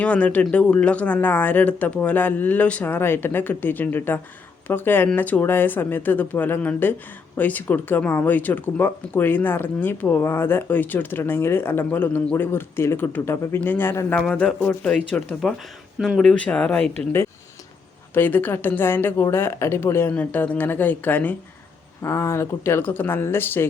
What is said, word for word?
വന്നിട്ടുണ്ട്. ഉള്ളൊക്കെ നല്ല ആരെടുത്ത പോലെ നല്ല ഉഷാറായിട്ട് തന്നെ കിട്ടിയിട്ടുണ്ട് കേട്ടോ. അപ്പോൾ ഒക്കെ എണ്ണ ചൂടായ സമയത്ത് ഇതുപോലെ കണ്ട് ഒഴിച്ച് കൊടുക്കുക. മാവ് ഒഴിച്ച് കൊടുക്കുമ്പോൾ കുഴി നിറഞ്ഞ് പോവാതെ ഒഴിച്ച് കൊടുത്തിട്ടുണ്ടെങ്കിൽ അല്ലപോലെ ഒന്നും കൂടി വൃത്തിയിൽ കിട്ടും കേട്ടോ. അപ്പോൾ പിന്നെ ഞാൻ രണ്ടാമത് ഒട്ട് ഒഴിച്ച് കൊടുത്തപ്പോൾ ഒന്നും കൂടി ഉഷാറായിട്ടുണ്ട്. അപ്പോൾ ഇത് കട്ടൻ ചായൻ്റെ കൂടെ അടിപൊളിയാണ് കേട്ടോ അതിങ്ങനെ കഴിക്കാൻ. കുട്ടികൾക്കൊക്കെ നല്ല ഇഷ്ടമായി.